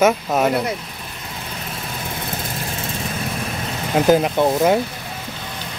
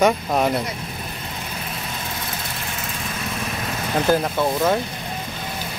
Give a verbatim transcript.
Ta? Ano? Antay nakauray?